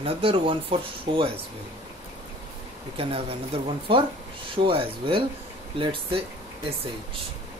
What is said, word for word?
another one for show as well. You can have another one for show as well. Let's say S H.